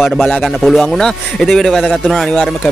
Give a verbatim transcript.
ඔයාලට බලා ගන්න පුළුවන් වුණා. ඉතින් වීඩියෝ එක වැදගත් වුණා අනිවාර්යයෙන්ම